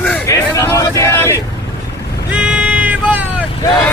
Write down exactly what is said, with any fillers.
Case నమోదు చేయాలి.